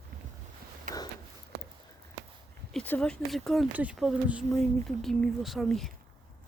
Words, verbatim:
I co właśnie zakończyć podróż z moimi długimi włosami.